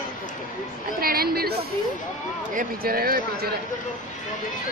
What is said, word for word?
Thread and beads ये पीछे रहे, पीछे रहे।